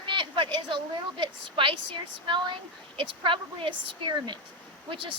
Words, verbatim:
but is a little bit spicier smelling, it's probably a spearmint, which is